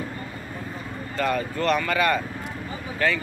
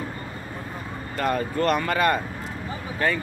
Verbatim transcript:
जो हमारा कहीं